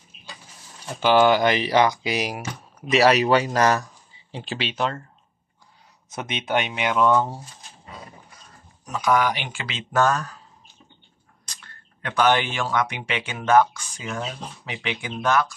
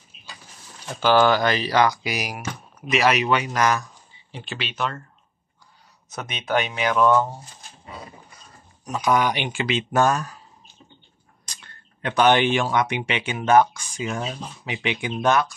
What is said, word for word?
Ito ay aking D I Y na incubator. So, dito ay merong naka-incubate na. Ito ay yung ating Peking ducks. Yan. May Peking ducks.